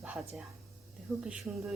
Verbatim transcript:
ভাজা। দেখো কি সুন্দর